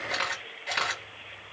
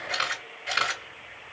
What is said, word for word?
(no speech)